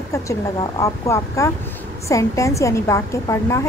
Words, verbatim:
का चिन्ह लगाओ। आपको आपका सेंटेंस यानी वाक्य पढ़ना है।